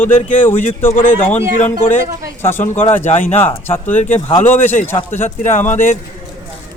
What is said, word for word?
ওদেরকে অভিযুক্ত করে দমন পীড়ন করে শাসন করা যায় না। ছাত্রদেরকে ভালোবেসে ছাত্রছাত্রীরা আমাদের